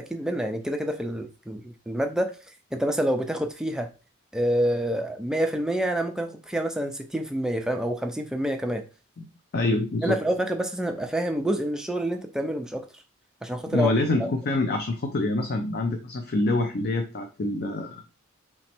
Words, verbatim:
اكيد بينا يعني كده كده في ال- في ال- في الماده. انت مثلا لو بتاخد فيها آه، مية في المية، انا ممكن اخد فيها مثلا ستين في المية، فاهم؟ او خمسين في المية كمان. ايوه انا في بالظبط. الاول وفي الاخر بس لازم ابقى فاهم جزء من الشغل اللي انت بتعمله مش اكتر، عشان خاطر ما هو لو. لازم تكون فاهم عشان خاطر، يعني مثلا عندك مثلا في اللوح اللي هي بتاعت